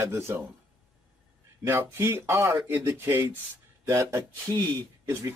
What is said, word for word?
the zone. Now, key R indicates that a key is required.